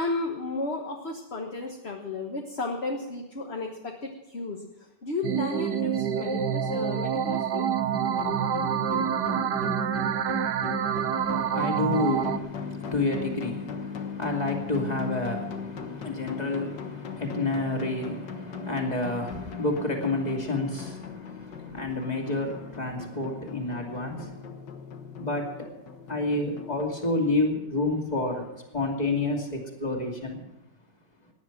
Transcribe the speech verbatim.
I'm more of a spontaneous traveler, which sometimes lead to unexpected cues. Do you plan your trips meticulous, uh, meticulously? I do to a degree. I like to have a general itinerary and uh, book recommendations and major transport in advance, but I also leave room for spontaneous exploration.